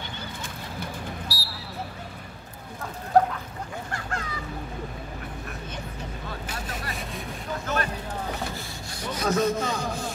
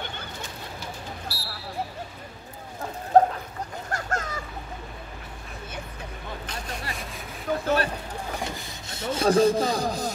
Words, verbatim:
Also da.